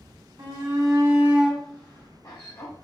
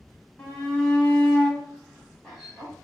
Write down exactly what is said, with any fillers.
(no speech)